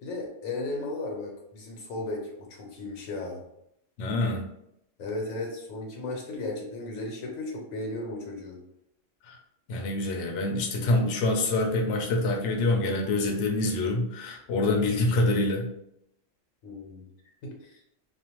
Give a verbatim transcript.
Bir de Eren Elmalı var bak. Bizim sol bek. O çok iyiymiş ya. Ha. Evet evet. Son iki maçtır gerçekten güzel iş yapıyor. Çok beğeniyorum o çocuğu. Yani ne güzel ya. Ben işte tam şu an Süper Pek maçları takip ediyorum. Genelde özetlerini izliyorum. Oradan bildiğim kadarıyla. Hmm.